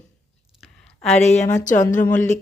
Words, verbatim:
আর এই আমার চন্দ্রমল্লিকা